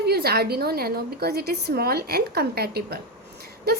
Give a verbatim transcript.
use Arduino Nano because it is small and compatible. The